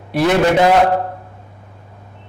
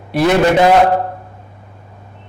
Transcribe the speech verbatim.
ये बेटा